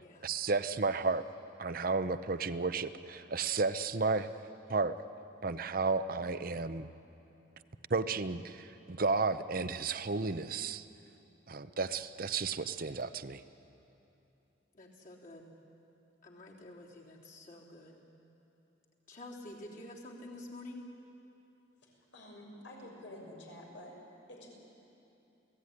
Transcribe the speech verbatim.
Assess my heart on how I'm approaching worship. Assess my heart on how I am approaching God and his holiness. Uh, that's that's just what stands out to me. That's so good. I'm right there with you. That's so good. Chelsea, did you have something this morning? Um, I did put in the chat, but it just